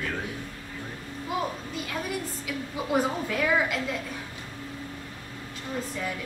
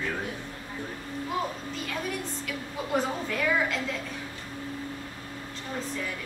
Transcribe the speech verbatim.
Really? Well, the evidence it was all there, and that Charlie said